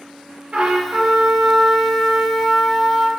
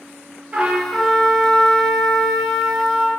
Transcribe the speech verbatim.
(no speech)